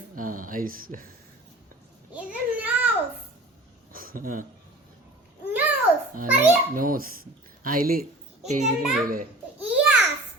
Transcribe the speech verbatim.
Ah, eyes. It's a nose. Nose. Ah, nose. Ah, ili. Ears.